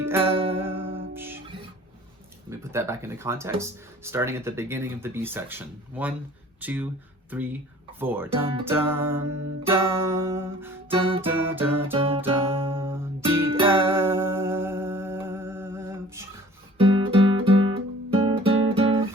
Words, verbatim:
Let me put that back into context, starting at the beginning of the B section. One, two, three, four. Dun dun dun dun dun dun dun dun. D F.